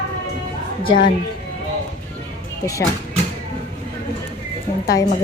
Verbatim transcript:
Diyan. Ito siya. Yan tayo mag